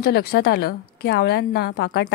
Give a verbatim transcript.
लक्षात आलं की आवळ्यांना पाकात